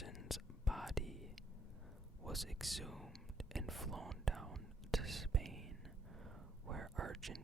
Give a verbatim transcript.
person's body was exhumed and flown down to Spain, where Argentina